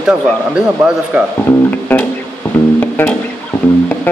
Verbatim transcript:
oitava, a mesma base vai ficar.